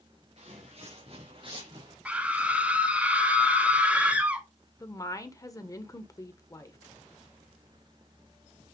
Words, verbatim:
The mind has an incomplete life.